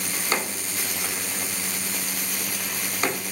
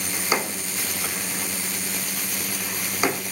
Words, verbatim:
(no speech)